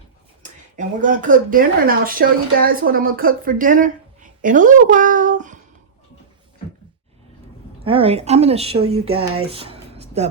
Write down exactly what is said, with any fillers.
And we're going to cook dinner, and I'll show you guys what I'm going to cook for dinner in a little while. All right, I'm going to show you guys